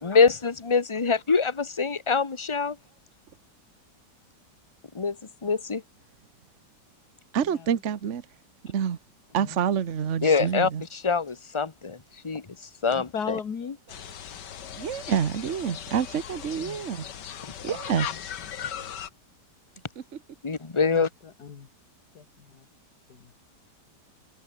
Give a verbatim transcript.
Missus Missy, have you ever seen El Michelle? Missus Missy? I don't think I've met her. No. I followed her. Though. Yeah, El Michelle is something. She is something. You follow me? Yeah, I did. I think I did, yeah. Yeah. You build